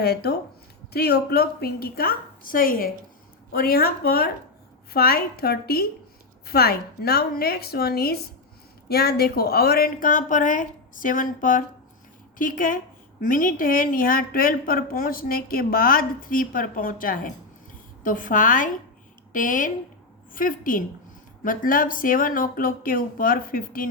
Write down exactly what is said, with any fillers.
है तो three O clock Pinky का सही है। और यहाँ पर five thirty five. Now next one is, यहाँ देखो आवर एंड कहाँ पर है, सेवन पर, ठीक है। मिनट हैंड यहाँ ट्वेल्व पर पहुँचने के बाद थ्री पर पहुँचा है, तो फाइव टेन फिफ्टीन, मतलब सेवन ओ क्लॉक के ऊपर फिफ्टीन